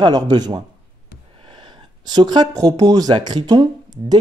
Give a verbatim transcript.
à leurs besoins. Socrate propose à Criton